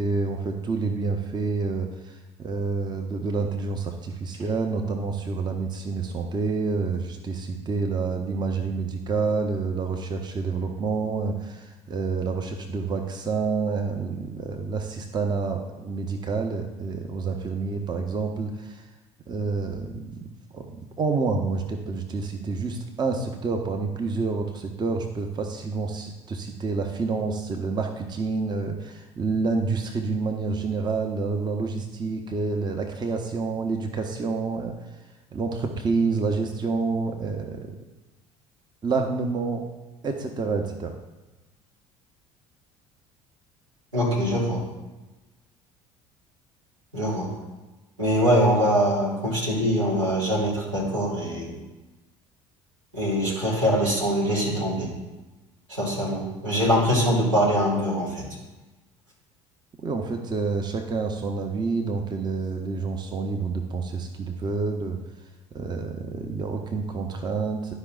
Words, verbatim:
Et en fait, tous les bienfaits euh, euh, de, de l'intelligence artificielle, notamment sur la médecine et santé. Euh, je t'ai cité la- l'imagerie médicale, euh, la recherche et développement, euh, la recherche de vaccins, euh, l'assistanat médical euh, aux infirmiers, par exemple. Euh, Au moins, moi, je t'ai je t'ai cité juste un secteur parmi plusieurs autres secteurs. Je peux facilement ci- te citer la finance, le marketing, euh, l'industrie d'une manière générale, la, la logistique, euh, la la création, l'éducation, euh, l'entreprise, la gestion, euh, l'armement, et cetera, et cetera. Ok, je vois. Je vois. Mais ouais, on va, comme je t'ai dit, on va jamais être d'accord et, et je préfère laisser tomber, laisser tomber, sincèrement. J'ai l'impression de parler à un mur, en fait. Oui, en fait, euh, chacun a son avis, donc les, les gens sont libres de penser ce qu'ils veulent. Euh, Il n'y a aucune contrainte.